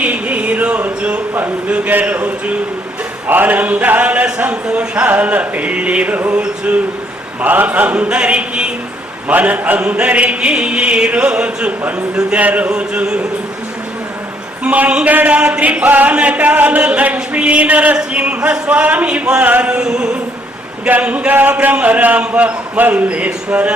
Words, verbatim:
ఈ రోజు పండుగ రోజు, ఆనందాల సంతోషాల పెళ్లి రోజు, మా అందరికీ మన అందరికీ ఈ రోజు పండుగ రోజు. మంగళాద్రి పానకాల లక్ష్మీ నరసింహ స్వామి వారు, గంగా భ్రమరాంబ మల్లేశ్వర